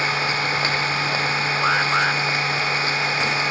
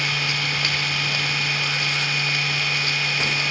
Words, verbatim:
(no speech)